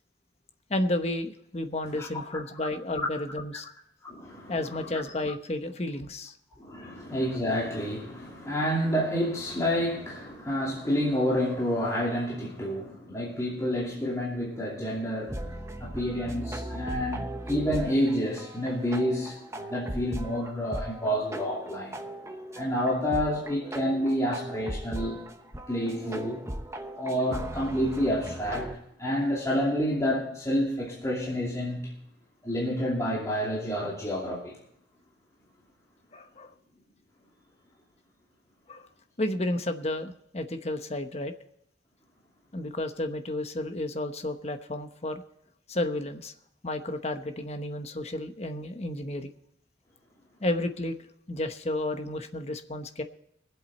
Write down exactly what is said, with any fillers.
And the way we bond is influenced by algorithms as much as by fe- feelings. Exactly. And it's like uh, spilling over into identity too. Like people experiment with the gender, appearance, and even ages in a ways that feel more uh, impossible offline. And avatars, it can be aspirational, playful, or completely abstract. And suddenly, that self expression isn't limited by biology or geography. Which brings up the ethical side, right? Because the metaverse is also a platform for surveillance, micro targeting, and even social en- engineering. Every click, gesture, or emotional response can